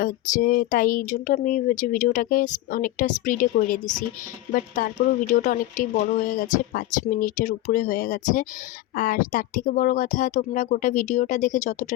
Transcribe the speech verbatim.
হচ্ছে তাই জন্য আমি যে ভিডিওটাকে অনেকটা স্পিডে করে দিছি, বাট তারপরেও ভিডিওটা অনেকটাই বড় হয়ে গেছে, পাঁচ মিনিটের উপরে হয়ে গেছে। আর তার থেকে বড় কথা, তোমরা গোটা ভিডিওটা দেখে যতটা